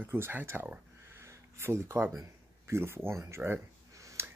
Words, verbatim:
Cruz Hightower, fully carbon, beautiful orange, right?